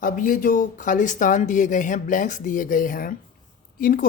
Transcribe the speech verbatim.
अब ये जो खालिस्तान दिए गए हैं, ब्लैंक्स दिए गए हैं, इनको